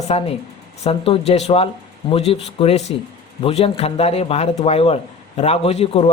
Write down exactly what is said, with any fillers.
Sane, Santosh Jaiswal, Mujeeb Qureshi, Bhujang Khandare, Bharat Wayval, Raghoji Kurwa